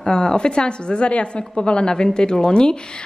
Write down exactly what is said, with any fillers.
Oficiálne sú ze Zary, ja som kupovala na Vinted loni